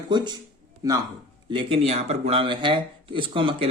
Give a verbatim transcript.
कुछ ना हो, लेकिन यहाँ पर गुणा में है तो इसको हम अकेले